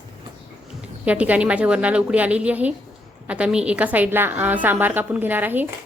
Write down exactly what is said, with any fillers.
या ठिकाणी माझ्या वरणाला उकळी आलेली आहे. आता मी एका साईडला सांबार कापून घेणार आहे.